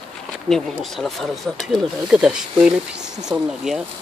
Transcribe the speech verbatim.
Ne bulursalar sarılsa atıyorlar arkadaş. Böyle pis insanlar ya.